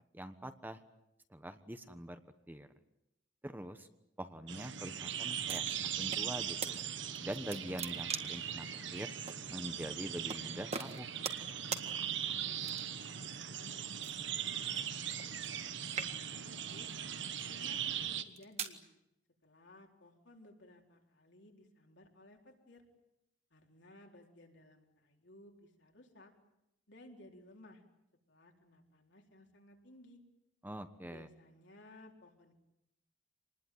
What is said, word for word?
yang patah setelah disambar petir. Terus pohonnya kelihatan kayak semakin tua gitu, dan bagian yang sering kena petir menjadi lebih mudah rapuh. Jadi, setelah pohon beberapa kali disambar oleh petir, karena bagian dalam kayu bisa rusak dan jadi lemah setelah kena panas yang sangat tinggi. Oke, Biasanya pohon